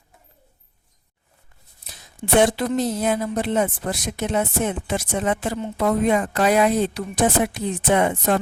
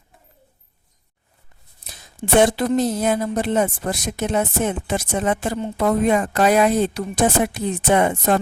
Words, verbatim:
जर तुम्ही या नंबरला स्पर्श केला असेल तर चला तर मग पाहूया काय आहे तुमच्यासाठीचा स्वामी